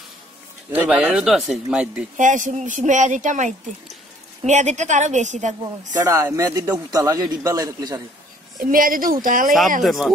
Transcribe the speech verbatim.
তোর বাইরেও তো আছে মাইর দে। হ্যাঁ মেয়াদিটা মাইর দে, মেয়াদিটা তারও বেশি থাকবো। কেডা মেয়াদিটা হুতা লাগে ডিব্বা লাগে রাখলে সারে মেয়াদি তো হুতা লাগে।